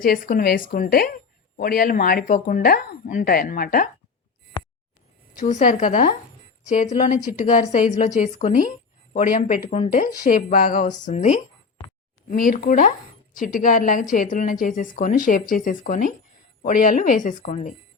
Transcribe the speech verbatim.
చేసుకుని వేసుకుంటే వడియాలు మాడిపోకుండా ఉంటాయి అన్నమాట. చూసారు కదా, చేతిలోనే చిట్టుగారి సైజులో చేసుకొని వడియం పెట్టుకుంటే షేప్ బాగా వస్తుంది. మీరు కూడా చిట్టుగారిలాగా చేతులనే చేసేసుకొని షేప్ చేసేసుకొని వడియాలు వేసేసుకోండి.